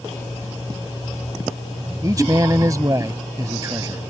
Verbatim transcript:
Each man in his way is a treasure.